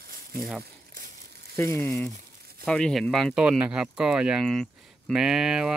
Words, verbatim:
นี่ครับซึ่งเท่าที่เห็นบางต้นนะครับก็ยังแม้ว่า